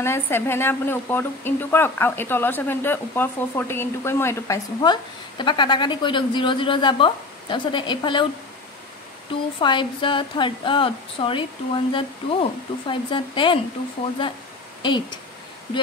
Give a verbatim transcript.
মানে seven আপুনি ওপৰটো into কৰক আৰু এই তলৰ seven টো ওপৰ four forty ইনটু কৰি মই এটো পাইছো হল তেবা কাটা কাটি কৰি দিওক zero zero যাব তাৰপিছতে এফালেও two five जा third uh, sorry two one जा two two five जा ten two four जा eight